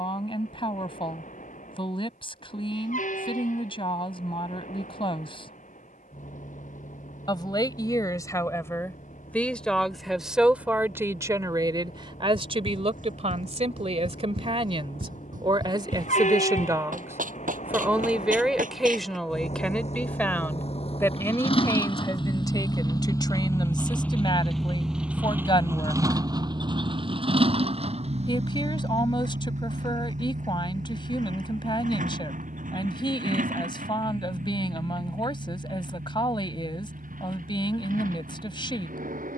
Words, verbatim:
Long and powerful, the lips clean, fitting the jaws moderately close. Of late years, however, these dogs have so far degenerated as to be looked upon simply as companions or as exhibition dogs, for only very occasionally can it be found that any pains has been taken to train them systematically for gun work. He appears almost to prefer equine to human companionship, and he is as fond of being among horses as the collie is of being in the midst of sheep.